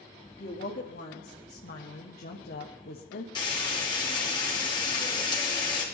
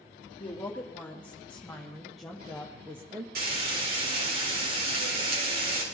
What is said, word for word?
He awoke at once, smiling, jumped up, was instantly